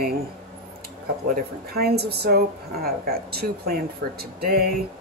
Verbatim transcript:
A couple of different kinds of soap. Uh, I've got two planned for today.